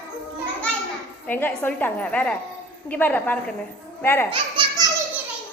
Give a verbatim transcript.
வெங்காயம் சொல்லிட்டாங்க. வேற இங்கே பாரு பாருக்குன்னு வேற